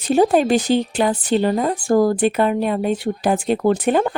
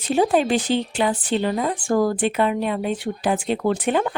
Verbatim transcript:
ছিল, তাই বেশি ক্লাস ছিল না, সো যে কারণে আমরা এই শ্যুটটা আজকে করছিলাম।